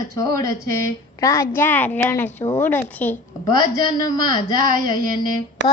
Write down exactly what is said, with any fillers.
છોડ છે, પ્રજા રણછોડ છે, ભજનમાં જાય એને